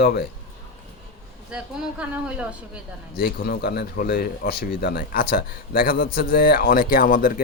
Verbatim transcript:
হবে যে কোনো কানে হলে অসুবিধা নাই যে কোনো কানে হলে অসুবিধা নাই আচ্ছা দেখা যাচ্ছে যে অনেকে আমাদেরকে